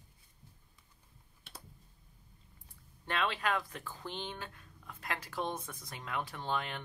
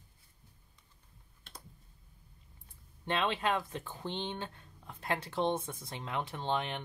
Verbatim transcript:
Now we have the Queen of Pentacles. This is a mountain lion.